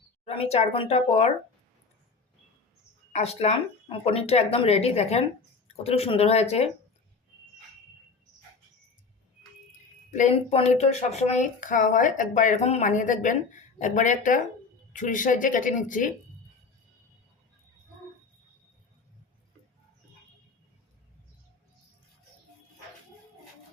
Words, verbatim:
আমি চার ঘন্টা পর আসলাম, পনিরটা একদম রেডি। দেখেন কতটুকু সুন্দর হয়েছে। প্লেন পনির তো সবসময় খাওয়া হয়, একবার এরকম বানিয়ে দেখবেন। একবারে একটা ছুরির সাহায্যে কেটে নিচ্ছি।